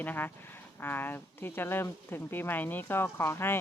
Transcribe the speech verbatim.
นะคะที่จะเริ่มถึงปีใหม่นี้ก็ขอให้